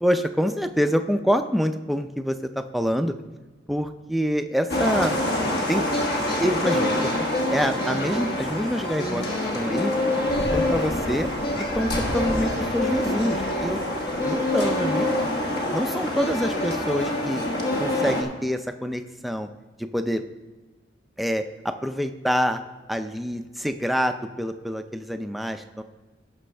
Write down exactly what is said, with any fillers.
Poxa, com certeza, eu concordo muito com o que você está falando, porque essa tem imagina, é a a mesma as mesmas gaivotas que estão aí, estão pra você e estão provavelmente para os teus vizinhos. E então, não não são todas as pessoas que conseguem ter essa conexão de poder eh, aproveitar ali, ser grato pelo pelo aqueles animais que estão